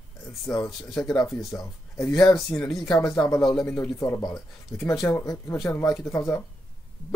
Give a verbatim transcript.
So check it out for yourself. If you have seen it, leave your comments down below. Let me know what you thought about it. So give my channel, give my channel a like, hit the thumbs up.